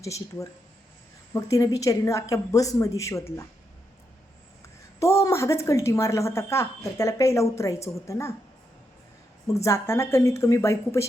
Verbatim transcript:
शीटवर. मग तिनं बिचारीनं अख्ख्या बसमध्ये शोधला. तो महागच कल्टी मारला होता का, तर त्याला प्यायला उतरायचं होतं ना. मग जाताना कमीत कमी बायकोपाशी